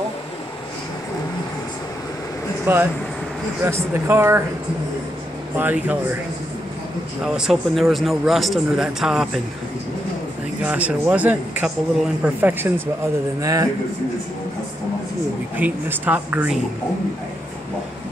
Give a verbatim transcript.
But rest of the car, body color. I was hoping there was no rust under that top, and thank gosh there wasn't. A couple little imperfections, but other than that, we'll be painting this top green.